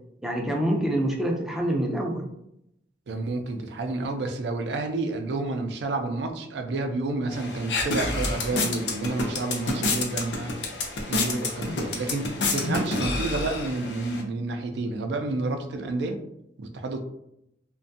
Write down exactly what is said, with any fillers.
يعني كان ممكن المشكلة تتحل من الأول. كان ممكن تتحل من الأول، بس لو الأهلي قال لهم أنا مش هالعب الماتش قبلها بيوم مثلا، كان كده هيبقى أنا مش هالعب الماتش كده. لكن ما تفهمش إن في غباء من من الناحيتين، غباء من رابطة الأندية واتحاد